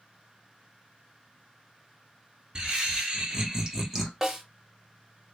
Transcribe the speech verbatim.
(no speech)